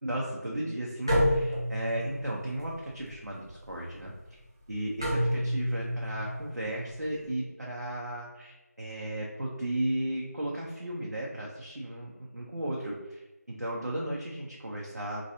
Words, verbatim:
Nossa, todo dia assim. É, então, tem um aplicativo chamado Discord, né? E esse aplicativo é para conversa e para poder colocar filme, né, para assistir um um com o outro. Então toda noite a gente conversava